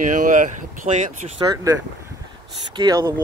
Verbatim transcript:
You know, uh, plants are starting to scale the wall.